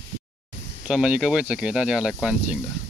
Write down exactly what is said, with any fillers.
专门一个位置给大家来观景的。